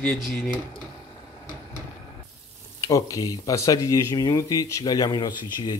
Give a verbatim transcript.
ciliegini. Ok, passati dieci minuti ci caliamo i nostri ciliegini.